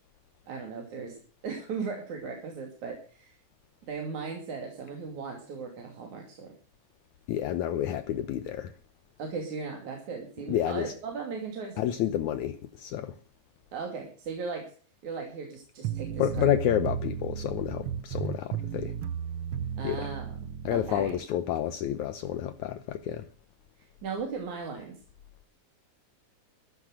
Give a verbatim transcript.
I don't know if there's prerequisites, but the mindset of someone who wants to work at a Hallmark store. Yeah, I'm not really happy to be there. Okay, so you're not. That's good. See, yeah, it's all about making choices. I just need the money. So. Okay, so you're like you're like here, just just take this. But, but I care about people, so I want to help someone out if they. You know, uh, I got to okay. follow the store policy, but I also want to help out if I can. Now look at my lines.